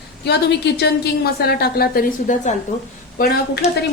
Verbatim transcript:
किंवा तुम्ही kitchen king मसाला टाकला तरी सुद्धा चालतो, पण कुठला तरी